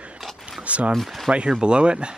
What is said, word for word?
So I'm right here below it.